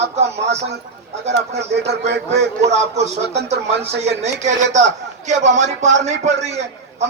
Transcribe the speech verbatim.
आपका महासंघ अगर अपने लेटर पैड पे और आपको स्वतंत्र मन से ये नहीं कह देता कि अब हमारी पार नहीं पड़ रही है, हम